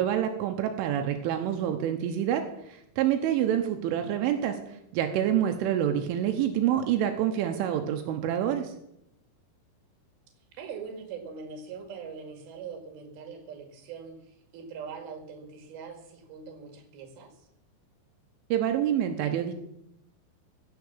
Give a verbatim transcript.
Prueba la compra para reclamos o autenticidad. También te ayuda en futuras reventas, ya que demuestra el origen legítimo y da confianza a otros compradores. ¿Hay alguna recomendación para organizar o documentar la colección y probar la autenticidad si junto muchas piezas? Llevar un inventario